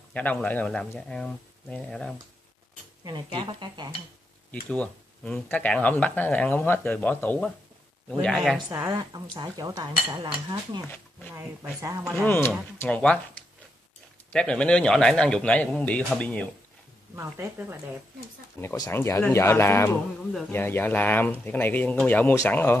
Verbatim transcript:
Cá đông lại rồi mình làm cho ăn. Đây là đông. Cái này cá bắt cá cạn hả? Dưa chua. Ừ, cá cạn hỏi mình bắt nó ăn không hết rồi bỏ tủ á. Đúng giải ra. Ông xã ông xã chỗ Tài ông xã làm hết nha. Hôm nay bà xã không có làm ừ, ngon quá. Tép này mấy đứa nhỏ nãy nó ăn dục nãy cũng bị hơi bị nhiều. Màu tép rất là đẹp. Này có sẵn vợ cũng vợ làm. Dạ vợ làm thì cái này cái vợ mua sẵn rồi.